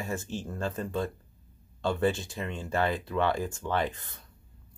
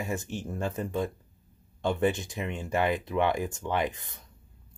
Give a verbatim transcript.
has eaten nothing but a vegetarian diet throughout its life.